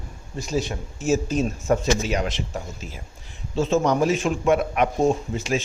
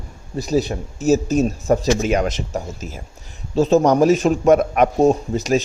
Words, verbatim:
विश्लेषण, ये तीन सबसे बड़ी आवश्यकता होती है। दोस्तों, मामूली शुल्क पर आपको विश्लेषण